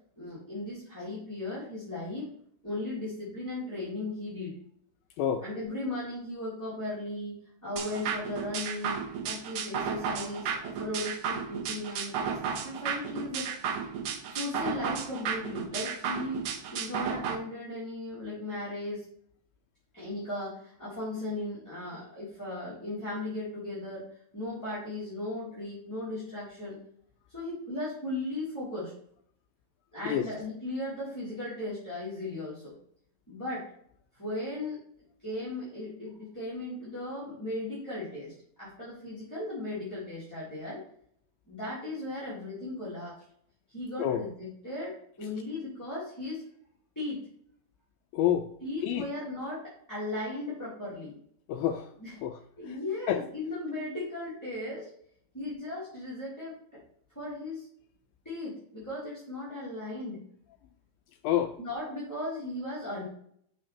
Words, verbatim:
uh, in this five year his life, only discipline and training he did. Oh. And every morning he woke up early, uh, went for the running, practice exercise, followed strict routine, and sacrificed his social life completely. Like he did not attended any like marriage, any ca- a function in uh, if uh, in family get together, no parties, no trip, no distraction. So he, he was fully focused, and Yes. he cleared the physical test uh, easily also. But when came it, it it came into the medical test, after the physical the medical test are there, that is where everything collapsed. He got Oh. rejected only because his teeth Oh. teeth Teeth. were not aligned properly. Oh. Oh. Yes, in the medical test, he just rejected for his teeth because it's not aligned, Oh. not because he was